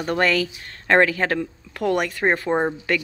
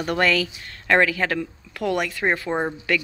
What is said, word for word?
the way. I already had to pull like three or four big